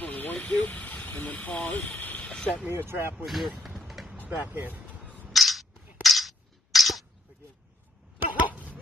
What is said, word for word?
when you want to, and then pause, set me a trap with your backhand.